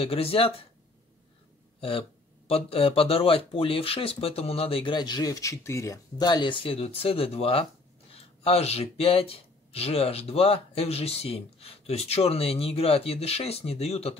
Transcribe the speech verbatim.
грызят, подорвать поле эф шесть, поэтому надо играть же эф четыре. Далее следует цэ дэ два, аш же пять, же аш два, эф же семь. То есть черные не играют е дэ шесть, не дают атаку.